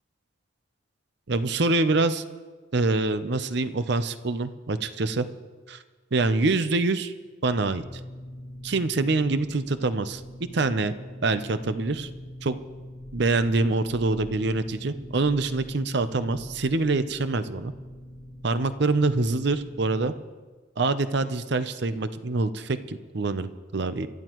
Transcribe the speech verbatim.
Ya bu soruyu biraz e, nasıl diyeyim ofansif buldum açıkçası. Yani yüzde yüz bana ait. Kimse benim gibi tweet atamaz. Bir tane belki atabilir. Çok beğendiğim Orta Doğu'da bir yönetici. Onun dışında kimse atamaz. Siri bile yetişemez bana. Parmaklarım da hızlıdır bu arada. Adeta dijital sayım makineli tüfek gibi kullanırım klavyeyi.